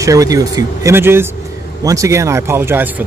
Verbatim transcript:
Share with you a few images. Once again, I apologize for